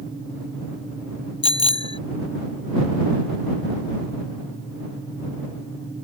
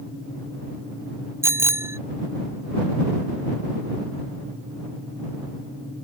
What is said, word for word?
(no speech)